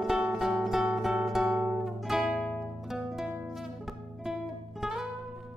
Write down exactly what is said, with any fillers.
(no speech)